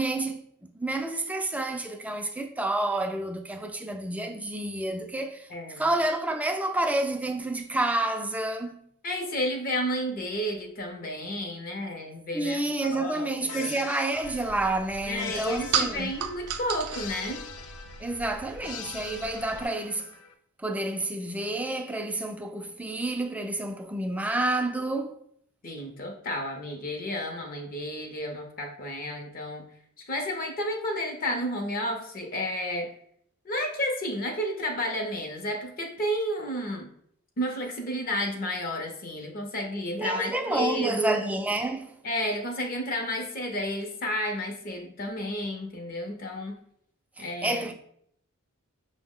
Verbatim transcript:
ambiente menos estressante do que é um escritório, do que a rotina do dia a dia, do que É. ficar olhando para a mesma parede dentro de casa. É, e se ele vê a mãe dele também, né, ele vê minha Sim, avó, exatamente, porque ela é de lá, né, é, e então eles se assim veem muito pouco, né. exatamente, aí vai dar para eles poderem se ver, para ele ser um pouco filho, para ele ser um pouco mimado. Sim, total, amiga. Ele ama a mãe dele, ama ficar com ela, então acho que vai ser muito também quando ele tá no home office. É... Não é que assim, não é que ele trabalha menos, é porque tem um- uma flexibilidade maior, assim. Ele consegue entrar Tem mais demandas cedo, ali, né? é, ele consegue entrar mais cedo, aí ele sai mais cedo também, entendeu? Então, É é,